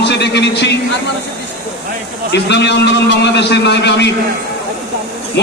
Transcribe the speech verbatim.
ডেকে নিচ্ছি ইসলামী আন্দোলন বাংলাদেশের নায়েবে আমির